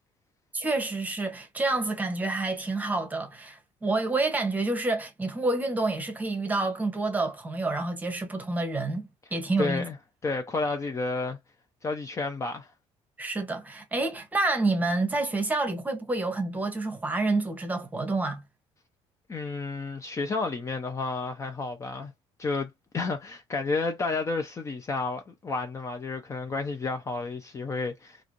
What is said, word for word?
确实是这样子，感觉还挺好的。我我也感觉就是你通过运动也是可以遇到更多的朋友，然后结识不同的人，也挺有意思。对对，扩大自己的交际圈吧。是的，哎，那你们在学校里会不会有很多就是华人组织的活动啊？嗯，学校里面的话还好吧，就感觉大家都是私底下玩的嘛，就是可能关系比较好的一起会。